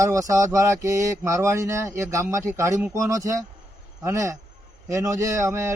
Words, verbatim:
વસાહતવાળા કે એક મારવાડીને એક ગામમાંથી કાઢી મૂકવાનો છે અને એનો જે અમે